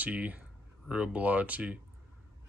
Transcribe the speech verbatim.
Rubelacci,